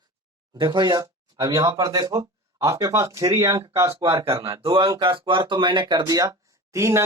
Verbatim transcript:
देखो यार, अब यहाँ पर देखो आपके पास थ्री अंक का स्क्वायर करना है। दो अंक का स्क्वायर तो मैंने कर दिया, तीन अंक